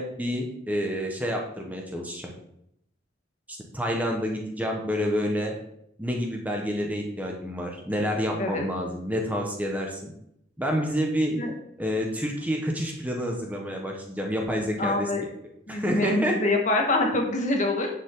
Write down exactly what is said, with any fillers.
bir e, şey yaptırmaya çalışacağım. İşte Tayland'a gideceğim, böyle böyle ne gibi belgelere ihtiyacım var, neler yapmam Evet. lazım, ne tavsiye edersin? Ben bize bir e, Türkiye kaçış planı hazırlamaya başlayacağım yapay zeka Aa, evet. desteğiyle. Bizim elimizde yaparsan çok güzel olur.